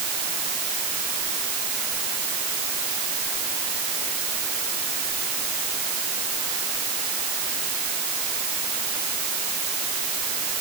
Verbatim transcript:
(no speech)